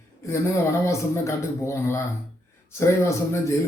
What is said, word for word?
இது என்னங்க வனவாசம்னா காட்டுக்கு போவாங்களா? சிறைவாசம்னா ஜெயிலுக்கு